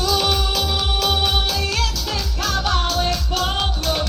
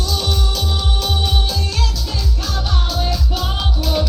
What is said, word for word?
Jeszcze kawałek podłogi.